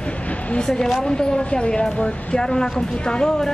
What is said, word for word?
y se llevaron todo lo que había, voltearon la computadora.